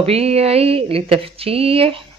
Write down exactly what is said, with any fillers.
طبيعي لتفتيح